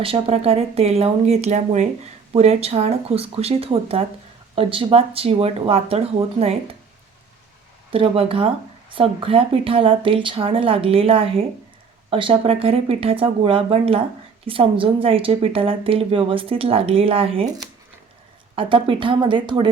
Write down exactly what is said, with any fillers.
अशा प्रकारे तेल लावून घेतल्यामुळे पुऱ्या छान खुसखुशीत होतात, अजिबात चिवट वातड होत नाहीत. तर बघा सगळ्या पिठाला तेल छान लागलेलं आहे. अशा प्रकारे पिठाचा गोळा बनला की समजून जायचे पिठाला तेल व्यवस्थित लागलेलं आहे. आता पिठामध्ये थोडे